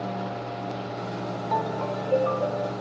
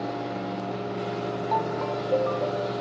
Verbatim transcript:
(no speech)